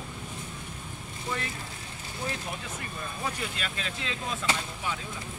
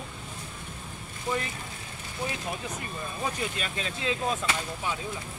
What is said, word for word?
龟龟头就四万，我招一个起来，这个给我三万五百了啦。